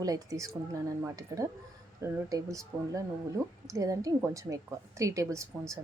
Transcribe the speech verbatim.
నువ్వులు అయితే తీసుకుంటున్నాను అనమాట. ఇక్కడ రెండు టేబుల్ స్పూన్ల నువ్వులు, లేదంటే ఇంకొంచెం ఎక్కువ, త్రీ టేబుల్ స్పూన్స్